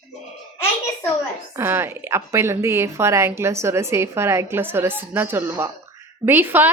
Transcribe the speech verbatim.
அப்பையிலேருந்து A for ஆங்கிலோசோரஸ், A for ஆங்கிலோசோரஸ் தான் சொல்லுவான். B for